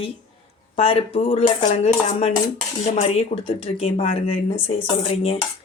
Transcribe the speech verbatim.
பருப்பு, உருளைக்கிழங்கு, லெமனு இந்த மாதிரியே கொடுத்துட்ருக்கேன். பாருங்கள் என்ன செய்ய சொல்கிறீங்க.